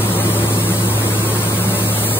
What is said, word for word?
(no speech)